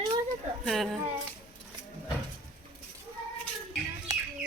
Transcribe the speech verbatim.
হ্যাঁ